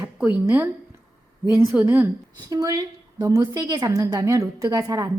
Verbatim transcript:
잡고 있는 왼손은 힘을 너무 세게 잡는다면 로트가 잘 안